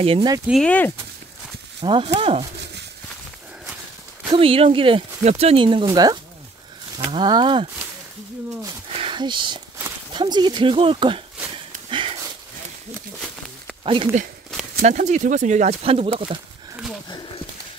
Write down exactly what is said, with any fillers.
옛날 길. 아하. 그러면 이런 길에 엽전이 있는 건가요? 아. 아이씨. 탐지기 들고 올걸. 아니 근데 난 탐지기 들고 왔으면 여기 아직 반도 못 왔겠다.